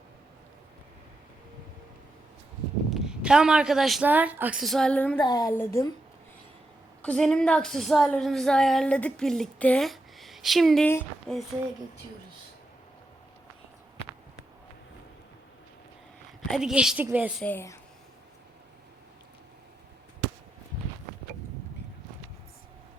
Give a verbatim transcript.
Tamam arkadaşlar, aksesuarlarımı da ayarladım. Kuzenim de aksesuarlarımızı ayarladık birlikte. Şimdi V S'ye geçiyoruz. Hadi geçtik V S'ye.